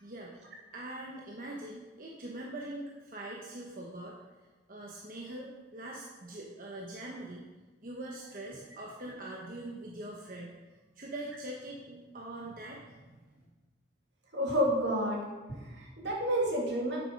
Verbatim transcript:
Yeah, and imagine it remembering fights you forgot. Uh, Snehal, last J- uh, January, you were stressed after arguing with your friend. Should I check it on that? Oh god, that means it remembers